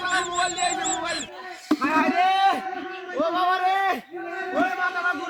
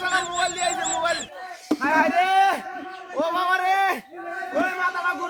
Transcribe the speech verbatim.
mobile দিয়ে mobile আরে ও বাবা রে ওই মাথা